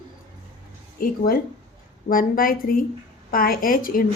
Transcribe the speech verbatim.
equal one by three pi h into